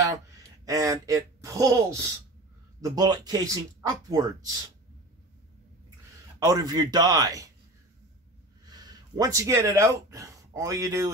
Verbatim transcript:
down, and it pulls the bullet casing upwards out of your die. Once you get it out, all you do